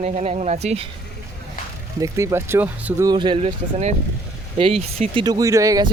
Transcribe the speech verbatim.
এখানে এখন আছি, দেখতেই পাচ্ছ শুধু রেলওয়ে স্টেশনের এই স্মৃতিটুকুই রয়ে গেছে।